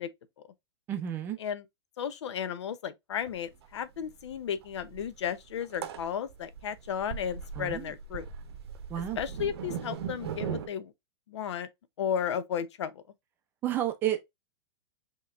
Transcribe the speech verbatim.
predictable. Hmm. And social animals like primates have been seen making up new gestures or calls that catch on and spread in Oh, their group, wow. especially if these help them get what they want or avoid trouble. Well, it